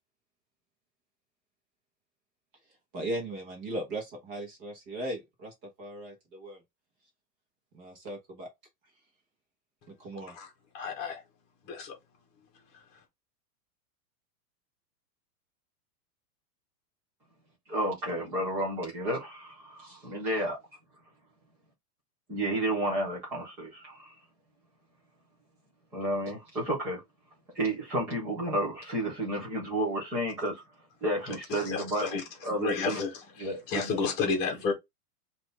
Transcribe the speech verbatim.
But yeah, anyway, man, you lot bless up Haile Selassie. Hey, Rastafari to the world. I'll circle back. Nakamura. Aye, aye. Bless up. Okay, Brother Rumble, get up. Me there. Yeah, he didn't want to have that conversation. You know what I mean? That's okay. He, some people gonna see the significance of what we're saying because they actually study the Bible. Uh, they have to, yeah. He has to go study that verse.